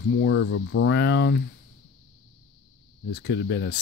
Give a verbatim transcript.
more of a brown. This could have been a